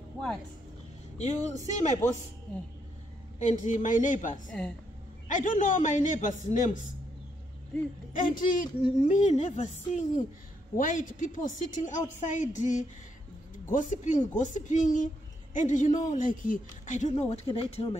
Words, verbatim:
What? You see my boss uh. and uh, my neighbors. Uh. I don't know my neighbors' names. Uh, and uh, me never seeing white people sitting outside uh, gossiping, gossiping. And you know, like, uh, I don't know what can I tell my